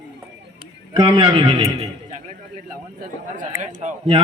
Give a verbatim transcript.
कामयाबी मिले।